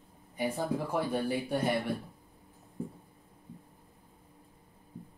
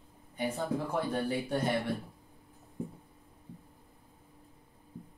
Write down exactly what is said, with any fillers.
and some people call it the later heaven.